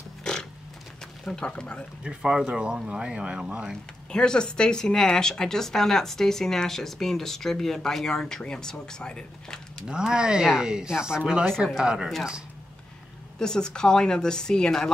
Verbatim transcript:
Don't talk about it. You're farther along than I am on mine. Here's a Stacy Nash. I just found out Stacy Nash is being distributed by Yarn Tree. I'm so excited. Nice. Yeah, yeah, I'm we really like excited. Her patterns. Yeah. This is Calling of the Sea, and I